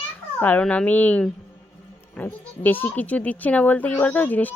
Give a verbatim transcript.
কারণ আমি বেশি কিছু দিচ্ছি না বলতে কি বলতো জিনিসটা